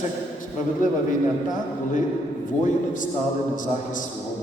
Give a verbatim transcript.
Справедлива війна та, коли воїни встали на захист свого